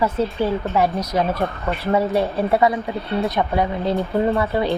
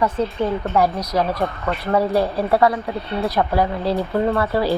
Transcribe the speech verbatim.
కసిరి ప్రియులకు బ్యాడ్ న్యూస్గానే చెప్పుకోవచ్చు. మరి ఎంతకాలం పెరుగుతుందో చెప్పలేమండి. నిపుణులు మాత్రం